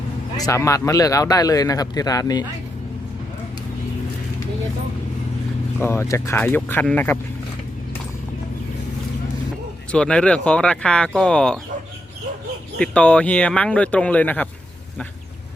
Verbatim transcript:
สามารถมาเลือกเอาได้เลยนะครับที่ร้านนี้ก็จะขายยกคันนะครับส่วนในเรื่องของราคาก็ติดต่อเฮียมั้งโดยตรงเลยนะครับนะ